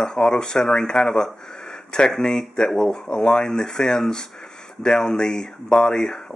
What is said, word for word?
auto-centering kind of a technique that will align the fins down the body